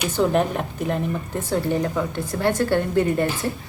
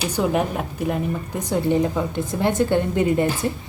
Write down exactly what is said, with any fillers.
ते सोलायला लागतील आणि मग ते सोललेल्या पावट्याचे भाजी करेन बिरड्याचे.